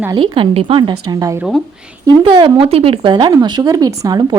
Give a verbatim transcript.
நாளே கண்டிப்பாக அண்டர்ஸ்டாண்ட் ஆயிரும். இந்த மோத்தி பீடுக்கு பதிலாக நம்ம சுகர் பீட்ஸ்னாலும்